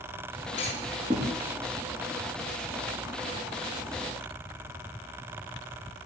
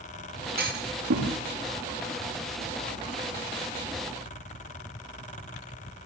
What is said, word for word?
(no speech)